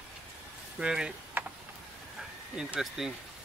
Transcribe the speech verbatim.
very interesting